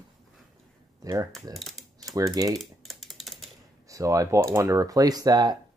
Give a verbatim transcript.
there, the square gate. So I bought one to replace that.